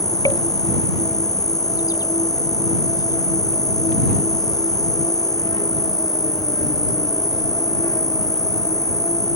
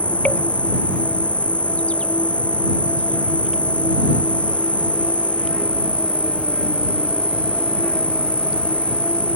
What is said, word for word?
(no speech)